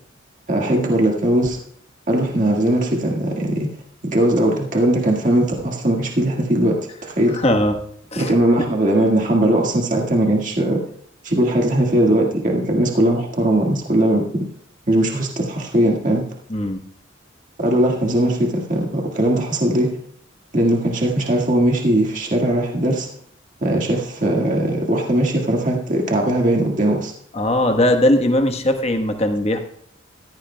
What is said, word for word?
حكر ولا اتجوز؟ قال له احنا في زمن فتن ده، يعني اتجوز أولى. الكلام ده كان فاهم انت أصلا ما كانش فيه اللي احنا فيه دلوقتي، تخيل. اه. الإمام أحمد الإمام ابن حنبل هو أصلا ساعتها ما كانش في كل الحاجات اللي احنا فيها دلوقتي. كان كان الناس كلها محترمة، الناس كلها مش بيشوفوا ستات حرفيا، فاهم. امم. قالوا لا احنا في زمن فتن، فاهم. والكلام ده حصل ليه؟ لأنه كان شايف، مش عارف، هو ماشي في الشارع رايح الدرس، آه، شاف آه، واحدة ماشية فرفعت كعبها باين قدامه بس. اه، ده ده الامام الشافعي لما كان بيحكي.